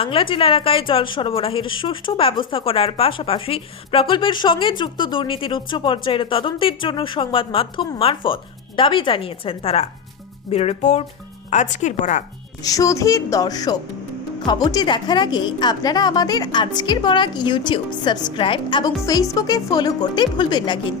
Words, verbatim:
বাংলাটিলা এলাকায় জল সরবরাহের সুষ্ঠু ব্যবস্থা করার পাশাপাশি প্রকল্পের সঙ্গে যুক্ত দুর্নীতির উচ্চ পর্যায়ের তদন্তের জন্য সংবাদ মাধ্যম মারফত দাবি জানিয়েছেন তারা। ব্যুরো রিপোর্ট, আজকের বরাক। সুধীর দর্শক, খবরটি দেখার আগে আপনারা আমাদের আজকের বরাক ইউটিউব সাবস্ক্রাইব এবং ফেসবুকে ফলো করতে ভুলবেন না কিন্তু।